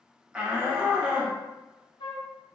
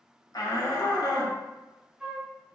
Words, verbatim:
(no speech)